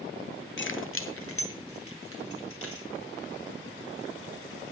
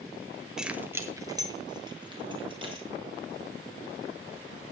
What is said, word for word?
(no speech)